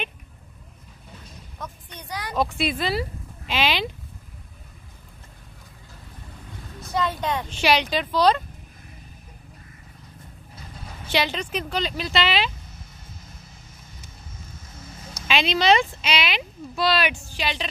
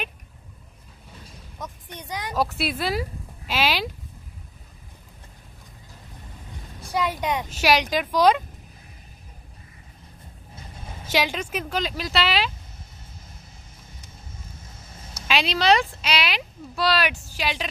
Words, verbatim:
oxygen, oxygen and shelter, shelter for shelters किनको मिलता है? Animals and birds. Shelter